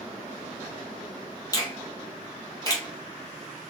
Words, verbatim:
(no speech)